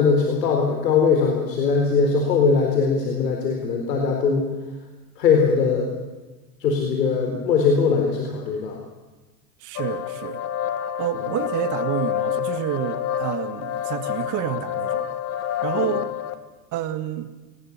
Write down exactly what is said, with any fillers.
球到了高位上，谁来接？是后卫来接，是前面来接？可能大家都配合的，就是这个默契度呢，也是考虑到。是是，呃，我以前也打过羽毛球，就是嗯、呃，像体育课上打的那种。然后，嗯、呃，